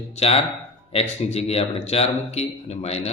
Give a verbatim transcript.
ચાર, એક્સની જગ્યાએ આપણે ચાર મૂકી અને માઇનસ